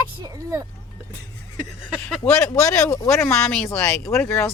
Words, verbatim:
Look. What what are what are mommies like? What are girls